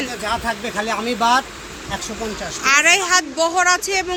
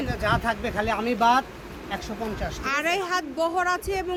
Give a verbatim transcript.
যা থাকবে খালি আমি বাদ একশো পঞ্চাশ। আড়াই হাত বহর আছে এবং